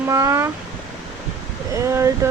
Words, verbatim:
মা